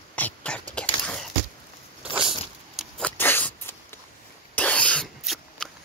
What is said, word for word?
I got to get